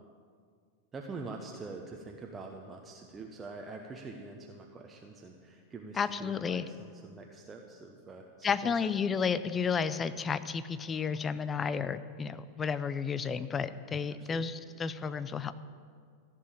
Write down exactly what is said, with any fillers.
Definitely lots to to think about and lots to do. So I, I appreciate you answering my questions and giving me some good Absolutely. advice on some next steps of uh, some things Definitely I can do. utilize utilize that Chat G P T or Gemini or, you know, whatever you're using, but they those Absolutely. those programs will help.